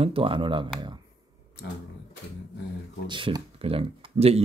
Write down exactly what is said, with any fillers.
또 안 올라가요. 아, 네, 그냥 칠 그냥 이제